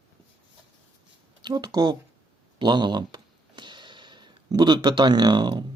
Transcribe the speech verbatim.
Отакого плана ламп. Будуть питання